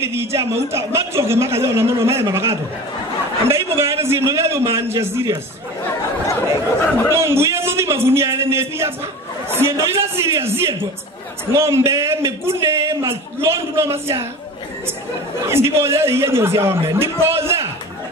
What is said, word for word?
Vija mauta bakto ke maka yao na mama maya mabakato. Anda ipo kaana zindola yo manja serious. Mungu yesu di mavunia ne nepi hapa. Siendola serious yepo. Ngombe mekune malondu no masya. Ndiboza yenyo vya wame. Ndiboza